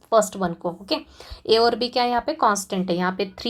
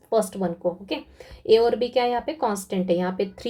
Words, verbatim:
First one को, okay. ए और B क्या है यहाँ पे कांस्टेंट है, यहाँ पे थ्री